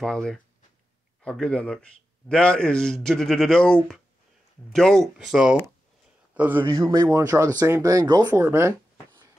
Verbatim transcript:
pile there. How good that looks. That is dope. Dope. So, those of you who may want to try the same thing, go for it, man.